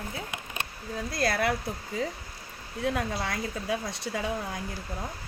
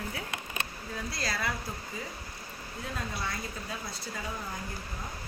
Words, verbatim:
வந்து இது வந்து இறால் தொக்கு. இது நாங்கள் வாங்கியிருக்கிறது தான் ஃபஸ்ட்டு தடவை வாங்கியிருக்கிறோம்.